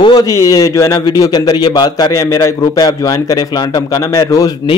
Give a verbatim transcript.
रोज जो है ना वीडियो के अंदर ये बात कर रहे हैं मेरा एक ग्रुप है आप ज्वाइन करें फलान टमकाना। मैं रोज नहीं